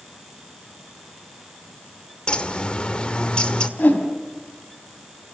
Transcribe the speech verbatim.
(no speech)